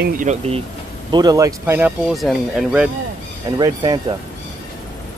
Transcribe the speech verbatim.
You know, the Buddha likes pineapples and, and red and red Fanta.